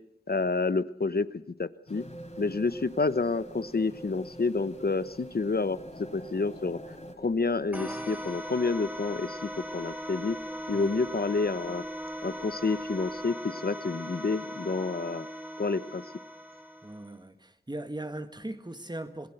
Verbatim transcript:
euh, le projet petit à petit. Mais je ne suis pas un conseiller financier, donc euh, si tu veux avoir plus de précisions sur combien investir, pendant combien de temps et s'il faut prendre un crédit, il vaut mieux parler à un, un conseiller financier qui saurait te guider dans, euh, dans les principes. Ouais, ouais, ouais. Il y a, il y a un truc aussi important